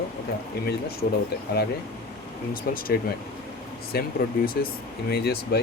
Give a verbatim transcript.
ఒక ఇమేజ్లో స్టోర్ అవుతాయి. అలాగే principal statement sem produces images by